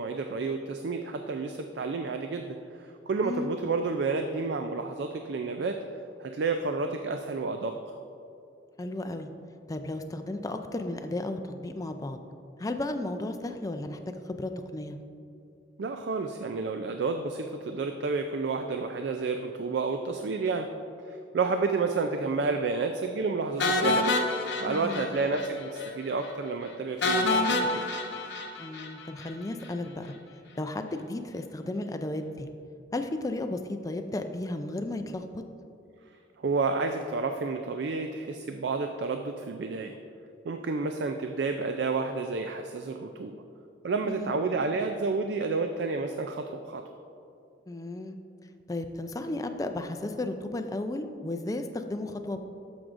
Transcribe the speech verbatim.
مواعيد الري والتسميد، حتى لو لسه بتتعلمي عادي جدًا. كل ما إمم. تربطي برضه البيانات دي مع ملاحظاتِك للنبات، هتلاقي قراراتِك أسهل وأدق. حلو أوي. طيب لو استخدمت أكتر من أداة أو تطبيق مع بعض، هل بقى الموضوع سهل والّا محتاج خبرة تقنية؟ لأ خالص، يعني لو الأدوات بسيطة تقدري تتابعي كل واحدة لوحدها زي الرطوبة أو التصوير يعني. لو حبيتِ مثلًا تجمّعي البيانات سجّلي ملاحظاتِك هنا، مع الوقت هتلاقي نفسِك بتستفيدي أكتر لمّا تتابعي كل خطوة. إمم، طب خلّيني أسألك بقى، لو حد جديد في استخدام الأدوات دي، هل في طريقة بسيطة يبدأ بيها من غير ما يتلخبط؟ هو عايزِك تعرفي إن طبيعي تحسي ببعض التردد في البداية، ممكن مثلًا تبدأي بأداة واحدة زي حساس الرطوبة، ولمّا تتعودي عليها تزودي أدوات تانية مثلًا خطوة بخطوة. إمم، طيب تنصحني أبدأ بحساس الرطوبة الأول وإزاي أستخدمه خطوة بخطوة؟